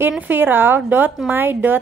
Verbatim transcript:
inviral dot my dot